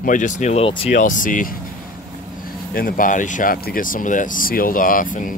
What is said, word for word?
Might just need a little T L C in the body shop to get some of that sealed off and